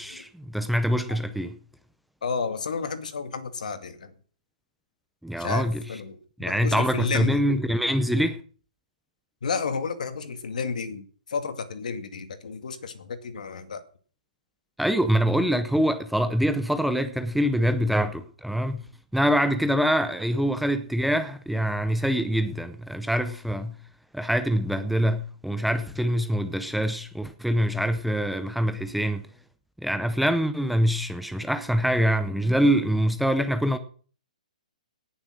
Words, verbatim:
انت سمعت بوشكاش اكيد. اه بس انا ما بحبش قوي محمد سعد يعني. يا مش راجل، عارف، انا ما يعني انت بحبوش غير عمرك في ما استخدمت الليمبي. ميمز ليه؟ لا هو بقول لك ما بحبوش غير في الليمبي، الفتره بتاعت الليمبي دي، لكن بوشكاش والحاجات دي ما لا. ايوه، ما انا بقول لك هو طل- ديت الفتره اللي هي كان في البدايات بتاعته، تمام. انما بعد كده بقى هو خد اتجاه يعني سيء جدا، مش عارف، آه، حياتي متبهدله، ومش عارف فيلم اسمه الدشاش، وفيلم مش عارف آه، محمد حسين. يعني افلام مش مش مش احسن حاجه، يعني مش ده المستوى اللي احنا كنا